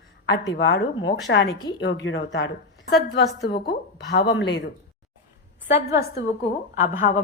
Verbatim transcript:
అట్టివాడు మోక్షానికి యోగ్యుడవుతాడు. సద్వస్తువుకు భావం లేదు, సద్వస్తువుకు అభావం